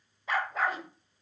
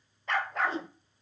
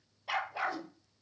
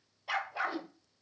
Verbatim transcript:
(no speech)